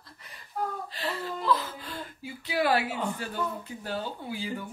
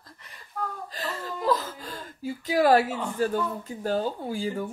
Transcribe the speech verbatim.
육 개월 아기 진짜 너무 웃긴다. 어머, 얘 너무